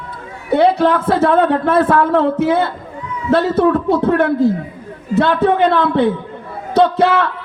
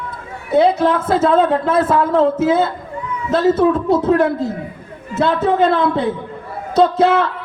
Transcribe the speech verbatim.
एक लाख से ज्यादा घटनाएं साल में होती है दलित उत्पीड़न की जातियों के नाम पे, तो क्या